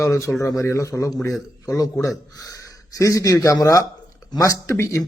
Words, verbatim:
சொல்கிற மாதிரியெல்லாம் சொல்ல முடியாது, சொல்லக்கூடாது. CCTV camera must be